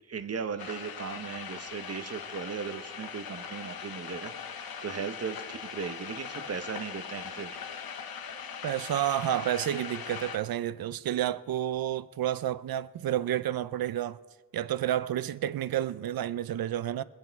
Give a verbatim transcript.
India वाले जो काम है, जैसे डे शिफ्ट वाले, अगर उसमें कोई कंपनी में नौकरी मिल जाएगा तो हेल्थ हेल्थ ठीक रहेगी, लेकिन इसमें पैसा नहीं देते हैं फिर। पैसा, हाँ पैसे की दिक्कत है, पैसा नहीं देते। उसके लिए आपको थोड़ा सा अपने आप को फिर अपग्रेड करना पड़ेगा, या तो फिर आप थोड़ी सी टेक्निकल लाइन में चले जाओ, है ना।